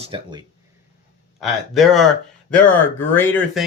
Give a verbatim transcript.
constantly. Uh, there are there are greater things